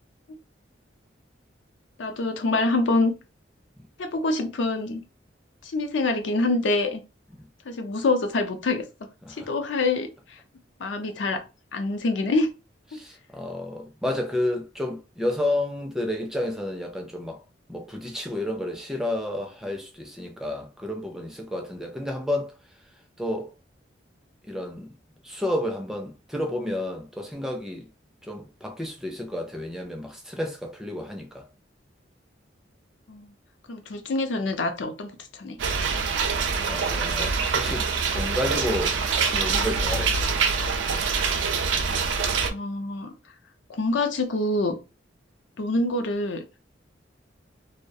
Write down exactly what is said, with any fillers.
나도 정말 한번 해보고 싶은 취미생활이긴 한데 사실 무서워서 잘 못하겠어. 시도할 마음이 잘 안 생기네. 어, 맞아. 그 좀 여성들의 입장에서는 약간 좀 막 뭐 부딪히고 이런 거를 싫어할 수도 있으니까 그런 부분이 있을 것 같은데. 근데 한번 또 이런 수업을 한번 들어보면 또 생각이 좀 바뀔 수도 있을 것 같아. 왜냐하면 막 스트레스가 풀리고 하니까. 그럼 둘 중에서는 나한테 어떤 거 추천해? 혹시 돈 가지고 노는 걸 좋아해? 어, 공 가지고 노는 거를